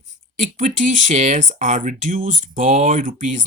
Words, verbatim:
Equity shares are reduced by rupees